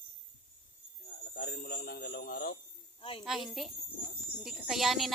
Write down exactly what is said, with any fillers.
Lakarin mo lang ng dalawang araw? Ah, hindi. Ah, hindi. Huh? Hindi kakayanin